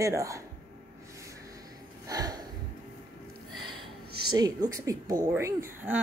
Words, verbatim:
better. See, it looks a bit boring. Uh,